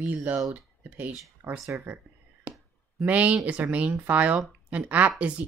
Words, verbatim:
reload the page or server. Main is our main file, and app is the